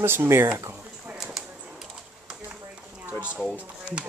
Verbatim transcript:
This miracle. So I just hold.